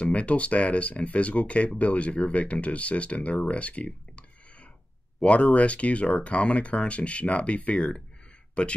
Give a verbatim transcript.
the mental status and physical capabilities of your victim to assist in their rescue. Water rescues are a common occurrence and should not be feared.